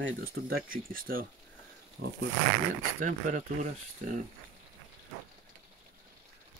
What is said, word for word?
Идут тут датчики стал около температуры.